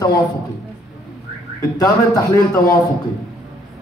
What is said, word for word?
توافقي. الثامن تحليل توافقي.